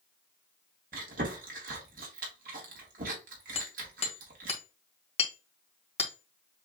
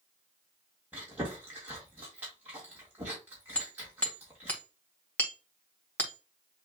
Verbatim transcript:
(no speech)